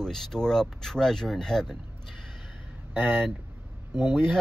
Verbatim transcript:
is store up treasure in heaven. And when we have